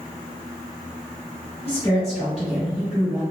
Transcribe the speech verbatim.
His spirits dropped again, and he grew up.